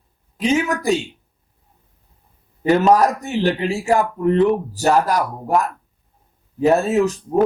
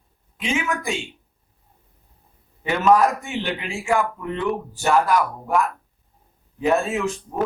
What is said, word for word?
कीमती इमारती लकड़ी का प्रयोग ज्यादा होगा, यानी उस वो